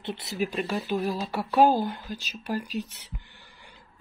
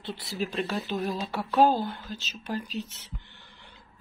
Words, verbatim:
Тут себе приготовила какао, хочу попить.